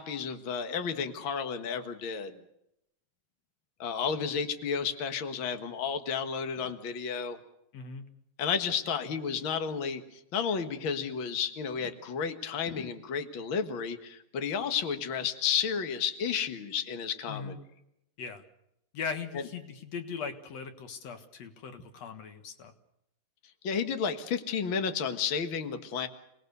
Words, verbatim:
copies of uh, everything Carlin ever did. Uh, all of his H B O specials, I have them all downloaded on video. Mm-hmm. And I just thought he was not only, not only because he was, you know, he had great timing and great delivery, but he also addressed serious issues in his comedy. Mm-hmm. Yeah. Yeah, he, and, he he did do like political stuff too, political comedy and stuff. Yeah, he did like fifteen minutes on saving the planet.